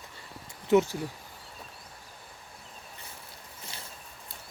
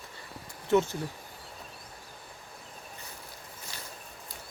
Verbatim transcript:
ചൊറിച്ചിൽ.